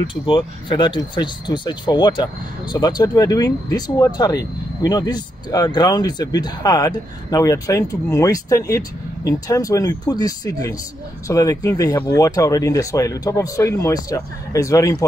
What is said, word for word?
to go further to fetch to search for water. So that's what we're doing. This watery, we know this uh, ground is a bit hard. Now we are trying to moisten it in terms when we put these seedlings so that they think they have water already in the soil. We talk of soil moisture is very important.